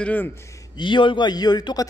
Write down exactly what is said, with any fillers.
들은 이 열과 이 열이 똑같은